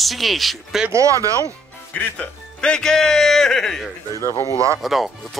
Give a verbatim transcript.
Seguinte, pegou o anão? Grita. Peguei! É, daí nós vamos lá. Ah, não, eu tô